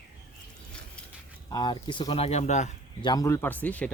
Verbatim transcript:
আর কিছুক্ষণ আগে আমরা জামরুল পারছি, সেটা